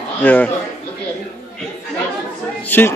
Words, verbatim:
Yeah. She